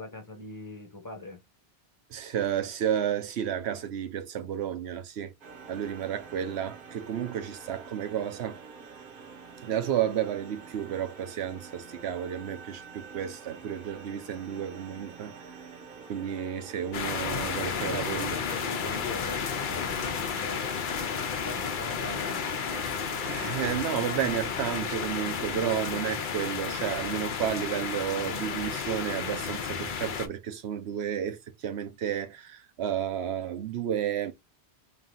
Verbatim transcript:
La casa di tuo padre? S- s- sì, la casa di Piazza Bologna, sì, a lui rimarrà quella, che comunque ci sta come cosa. La sua, vabbè, vale di più, però pazienza, sti cavoli, a me piace più questa, è pure già divisa in due comunque. Quindi se uno vuole provare quello. Eh, no, va bene, è tanto comunque, però non è quello, cioè almeno qua a livello di divisione è abbastanza perfetta perché sono due effettivamente eh, due